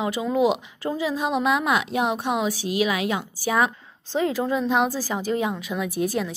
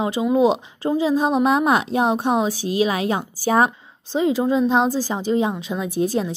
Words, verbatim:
中路，钟镇涛的妈妈要靠洗衣来养家，所以钟镇涛自小就养成了节俭的